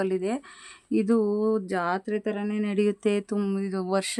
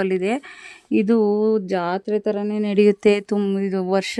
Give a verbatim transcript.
ಇದೆ ಇದು ಜಾತ್ರೆ ತರನೇ ನಡೆಯುತ್ತೆ ತುಂಬ ಇದು ವರ್ಷ